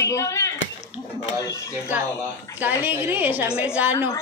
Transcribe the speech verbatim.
Ka, ka alegre, sa Amerikano.